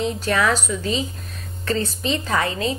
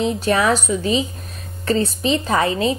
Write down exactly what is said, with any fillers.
જ્યાં સુધી ક્રિસ્પી થાય નહીં